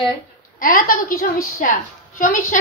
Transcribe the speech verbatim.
এত কি সমস্যা সমস্যা